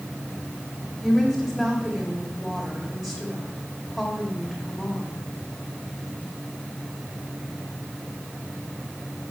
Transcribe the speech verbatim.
He rinsed his mouth again with water and stood up, calling me to come on.